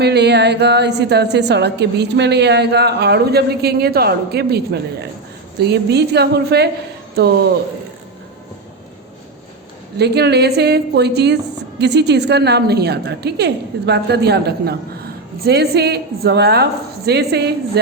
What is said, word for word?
में ले आएगा, इसी तरह से सड़क के बीच में ले आएगा। आड़ू जब लिखेंगे तो आड़ू के बीच में ले जाएगा, तो ये बीच का हुर्फ है। तो लेकिन ले से कोई चीज़ किसी चीज़ का नाम नहीं आता, ठीक है, इस बात का ध्यान रखना। जे से ज़राफ, जे से